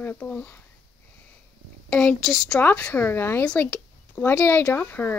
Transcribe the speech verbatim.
Horrible. And I just dropped her, guys. Like, why did I drop her?